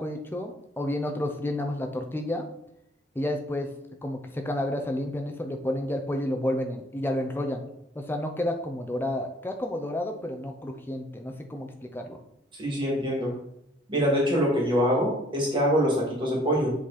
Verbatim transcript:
hecho, o bien otros fríen nada más la tortilla y ya después como que secan la grasa, limpian eso, le ponen ya el pollo y lo vuelven en- y ya lo enrollan. O sea, no queda como dorada, queda como dorado pero no crujiente, no sé cómo explicarlo. Sí, sí, entiendo. Mira, de hecho lo que yo hago es que hago los taquitos de pollo.